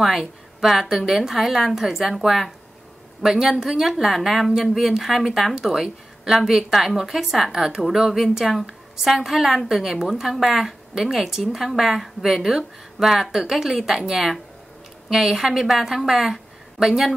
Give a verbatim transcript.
ngoài và từng đến Thái Lan thời gian qua. Bệnh nhân thứ nhất là nam nhân viên hai mươi tám tuổi, làm việc tại một khách sạn ở thủ đô Viên Chăn, sang Thái Lan từ ngày bốn tháng ba đến ngày chín tháng ba, về nước và tự cách ly tại nhà. Ngày hai mươi ba tháng ba, bệnh nhân